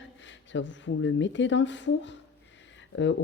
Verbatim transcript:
Ça, vous le mettez dans le four. Euh,